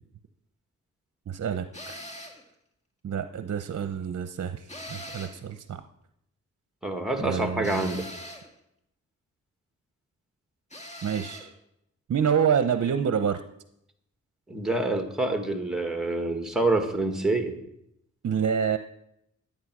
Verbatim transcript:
أسألك. لا، ده سؤال سهل. أسألك سؤال صعب. اه، هات أصعب حاجة عندك. آه ماشي. مين هو نابليون بونابرت؟ ده القائد ال- الثورة الفرنسية. لا.